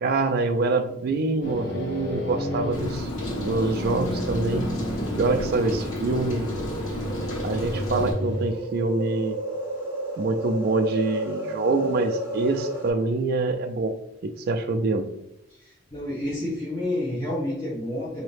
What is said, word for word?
Cara, eu era bem novinho, gostava dos, dos jogos também. E olha que sabe esse filme. A gente fala que não tem filme muito bom de jogo, mas esse pra mim é, é bom. O que que você achou dele? Não, esse filme realmente é bom, até